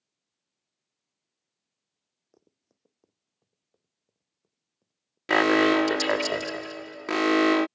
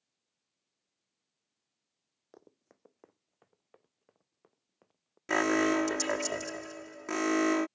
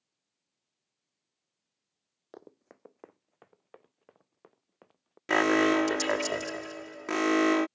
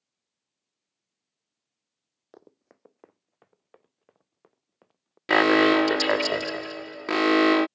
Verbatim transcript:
Detected.